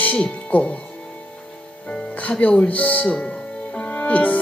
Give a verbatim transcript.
쉽고 가벼울 수 있어.